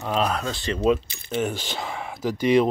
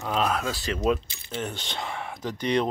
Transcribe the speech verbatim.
Uh, let's see, what is the deal